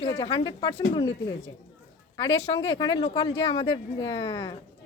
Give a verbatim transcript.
হয়েছে, hundred percent দুর্নীতি হয়েছে। আর এর সঙ্গে এখানে লোকাল যে আমাদের